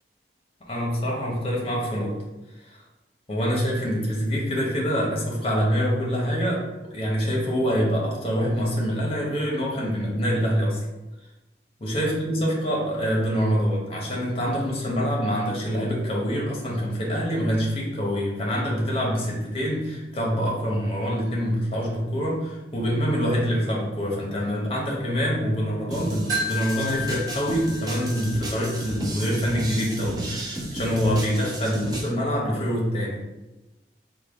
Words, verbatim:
انا بصراحه مختلف معاك في نقطه. هو انا شايف ان تريزيجيه كده كده صفقه عالميه وكل حاجه، يعني شايف هو هيبقى اكتر واحد مصري من الاهلي، غير ان هو كان من ابناء الاهلي اصلا. وشايف تاني صفقه آه، بن رمضان، عشان انت عندك نص الملعب ما عندكش لعيبه كوير اصلا، كان في الاهلي ما كانش فيه كوير، كان عندك بتلعب بستتين، بتلعب باكرم ومروان الاثنين ما بيطلعوش بالكوره، وبامام الوحيد اللي بيطلع بالكوره. فانت لما يبقى عندك امام وبن رمضان، بن رمضان هيفرق قوي كمان في طريقه المدير الفني الجديد ده، عشان هو بيدخل نص الملعب لفيرو التاني.